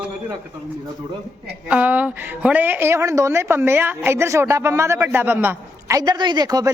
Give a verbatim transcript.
ਹੁਣ ਇਹ ਇਹ ਹੁਣ ਦੋਨੇ ਪੰਮੇ ਆ, ਇੱਧਰ ਛੋਟਾ ਪੰਮਾ ਤੇ ਵੱਡਾ ਪੰਮਾ। ਇੱਧਰ ਤੁਸੀਂ ਦੇਖੋ।